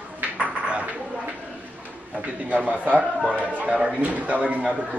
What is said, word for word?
Nah, nanti tinggal masak, boleh. Sekarang ini kita lagi ngaduk